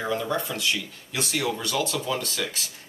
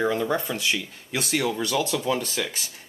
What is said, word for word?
Here on the reference sheet, you'll see results of one to six.